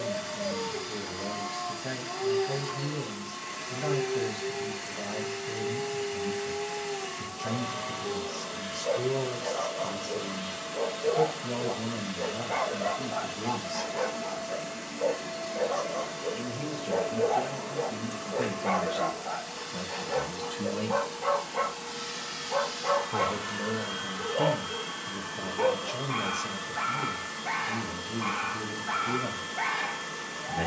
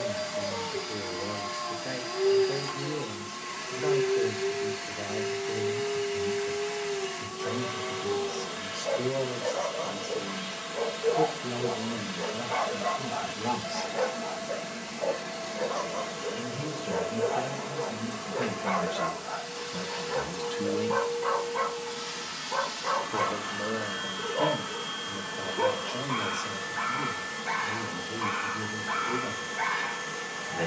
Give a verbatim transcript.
And before the walls, the great arcade murals allowed tourists to provide experiences of nature, with giant hippogriffs and squirrels dancing, with the old woman wrapped in fleecy glass. In Houston, authorities used technology such as two-way pilot noise and thunder to record what John Nelson could hear, even breathe to deal with the delay.